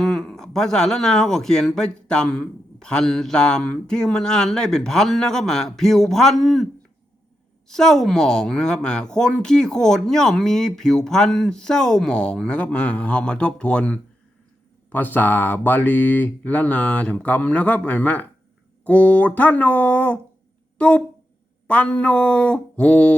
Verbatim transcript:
ภาษาละนาเขาก็เขียนไปตามพันตามที่มันอ่านได้เป็นพันนะครับอ่ะผิวพันธุ์เศร้าหมองนะครับอ่ะคนขี้โคตรย่อมมีผิวพันธุ์เศร้าหมองนะครับอ่ะเรามาทบทวนภาษาบาลีละนาถมกรรมนะครับเห็นไหมโกทโนตุปปันโนโห